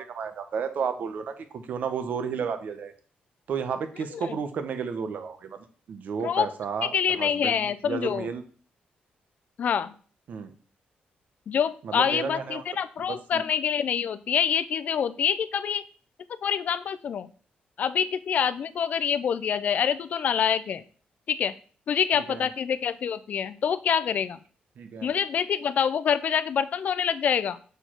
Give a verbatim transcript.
कमाया जाता है, तो आप बोल रहे हो ना कि क्यों ना वो जोर ही लगा दिया जाए, तो यहाँ पे किसको प्रूफ करने के लिए जोर लगाओगे? मतलब जो पैसा के लिए नहीं है, समझो। हाँ, जो मतलब ये बात चीजें ना प्रूफ करने के लिए नहीं होती है, ये चीजें होती है कि कभी, जैसे फॉर एग्जाम्पल सुनो, अभी किसी आदमी को अगर ये बोल दिया जाए अरे तू तो नालायक है, ठीक है, तुझे क्या पता चीजें कैसी होती है, तो वो क्या करेगा? मुझे बेसिक बताओ, वो घर पे जाके बर्तन धोने लग जाएगा?